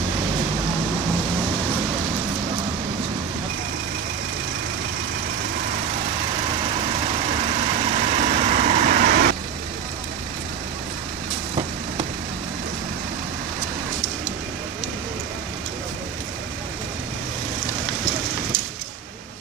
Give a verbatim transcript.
(no speech)